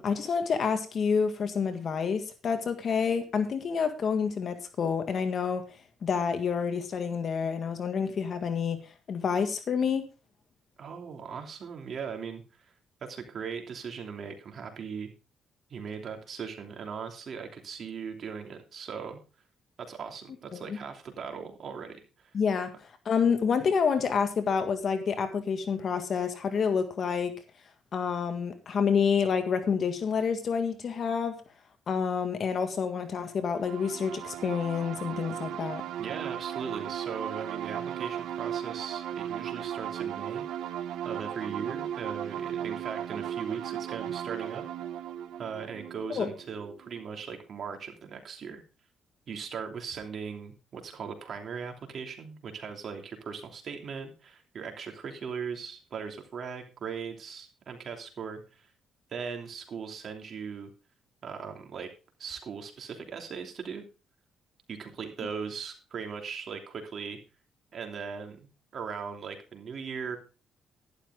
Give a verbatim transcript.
I just wanted to ask you for some advice, if that's okay. I'm thinking of going into med school, and I know that you're already studying there, and I was wondering if you have any advice for me. Oh, awesome. Yeah, I mean, that's a great decision to make. I'm happy you made that decision. And honestly, I could see you doing it. So that's awesome. That's like half the battle already. Yeah. Um, one thing I wanted to ask about was like the application process. How did it look like? Um, how many like recommendation letters do I need to have? Um, and also wanted to ask about like research experience and things like that. Yeah, absolutely. So, I mean, the application process, it usually starts in May of every year. Uh, in fact, in a few weeks, it's going to be starting up. Uh, and it goes Cool. until pretty much like March of the next year. You start with sending what's called a primary application, which has like your personal statement, your extracurriculars, letters of rec, grades, MCAT score. Then schools send you um, like school-specific essays to do. You complete those pretty much like quickly, and then around like the new year,